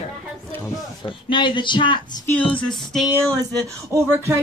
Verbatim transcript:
Now the chat feels as stale as the overcrowded